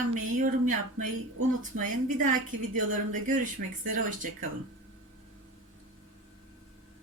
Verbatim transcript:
beğenmeyi, yorum yapmayı unutmayın. Bir dahaki videolarımda görüşmek üzere. Hoşça kalın.